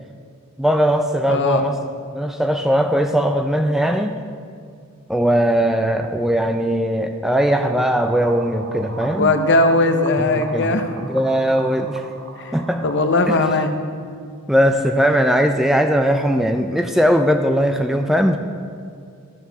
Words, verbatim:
بره مصر بقى جوه اه. مصر، إن أنا أشتغل شغلانة كويسة وأقبض منها يعني، و... ويعني أريح بقى أبويا وأمي وكده، فاهم؟ واتجوز اتجوز. أتجوز. طب والله فهمان. بس فاهم يعني عايز إيه، عايز أريحهم يعني، نفسي أوي بجد والله يخليهم، فاهم؟